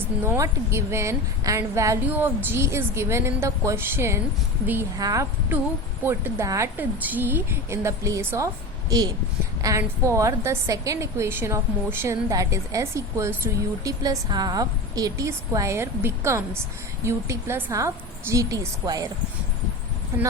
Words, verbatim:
not given and value of G is given in the question, we have to put that G in the place of A. And for the second equation of motion, that is S equals to ut plus half at square becomes ut plus half gt square. Now